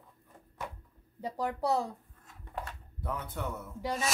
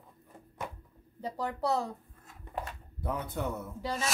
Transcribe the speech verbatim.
The purple. Donatello. Donatello.